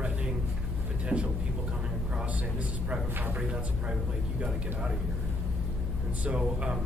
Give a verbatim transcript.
threatening potential people coming across saying, this is private property, that's a private lake, you got to get out of here. And so um,